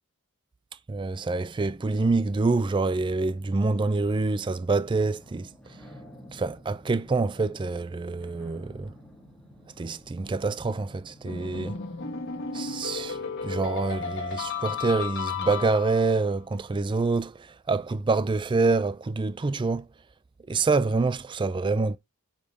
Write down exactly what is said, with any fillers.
Euh, ça avait fait polémique de ouf, genre il y avait du monde dans les rues, ça se battait, c'était... Enfin, à quel point en fait euh, le... C'était c'était une catastrophe en fait, c'était... Genre euh, les, les supporters ils se bagarraient euh, contre les autres, à coups de barre de fer, à coups de tout, tu vois. Et ça vraiment, je trouve ça vraiment...